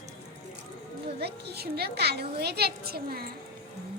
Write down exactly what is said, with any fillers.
বাবা কি সুন্দর কালো হয়ে যাচ্ছে মা।